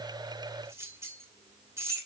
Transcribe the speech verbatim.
(no speech)